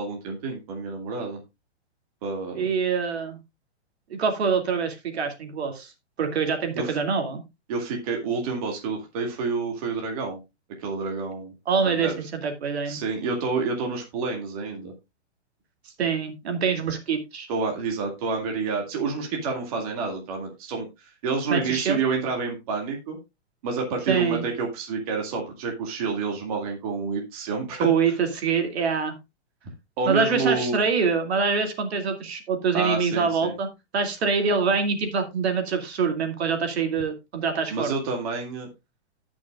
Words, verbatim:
algum tempinho com a minha namorada. Para... E, uh, e qual foi a outra vez que ficaste? Em que boss? Porque já tem muita eu, coisa nova. Eu fiquei... O último boss que eu derrotei foi o, foi o dragão. Aquele dragão... Oh, meu Deus, tem tanta coisa ainda. Sim, e eu estou nos planes ainda. Sim, não tem os mosquitos. Estou a, exato, estou a angariar. Os mosquitos já não fazem nada, literalmente. São, eles no início eu entrava em pânico, mas a partir Sim. do momento em que eu percebi que era só proteger com o shield e eles morrem com o hit sempre. Com o hit a seguir, é a... Ou mas mesmo... às vezes estás distraído, mas às vezes quando tens outros, outros ah, inimigos sim, à volta, sim. estás distraído e ele vem e tipo dá-te um damage absurdo, mesmo quando já estás cheio de... quando já estás mas forte. Eu também...